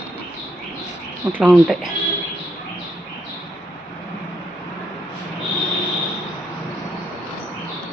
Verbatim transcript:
అట్లా ఉంటాయి.